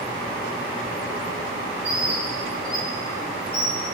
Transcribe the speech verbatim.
(no speech)